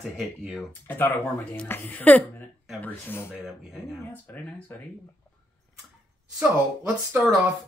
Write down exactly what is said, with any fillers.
to hit you. I thought I wore my Dan Housen shirt for a minute. Every single day that we hang Ooh, out. Yes, very nice, very. So let's start off